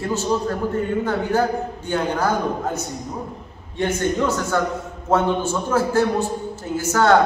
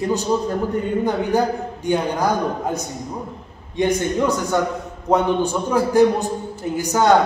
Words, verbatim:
que nosotros debemos de vivir una vida de agrado al Señor. Y el Señor, César, cuando nosotros estemos en esa